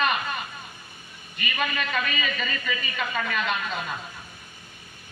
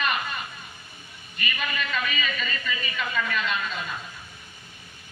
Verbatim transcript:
जीवन में कभी एक गरीब बेटी का कन्यादान करना,